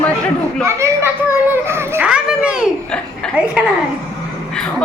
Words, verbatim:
মাত্র ঢুকলো।